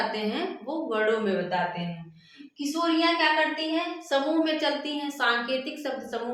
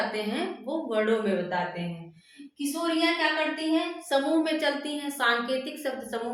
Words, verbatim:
बताते हैं वो वर्डों में बताते हैं। किशोरियाँ क्या करती हैं? समूह में चलती हैं। सांकेतिक शब्द समूह